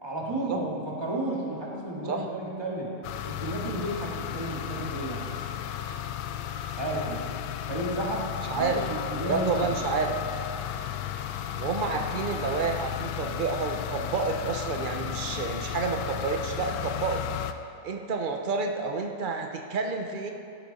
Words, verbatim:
على طول ما بيفكروش ومحدش من جوه يقدر يتكلم. لكن دي حاجه بتتكلم عارف كريم زعق مش عارف بجد والله مش عارف. وهم عارفين اللوائح عارفين تطبيقها واتطبقت اصلا يعني مش مش حاجه ما اتطبقتش لا اتطبقت. انت معترض او انت هتتكلم في ايه؟